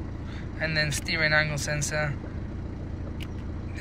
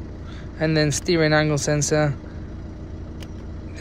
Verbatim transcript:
and then steering angle sensor.